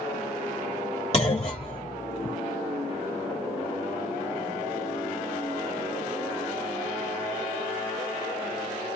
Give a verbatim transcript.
(no speech)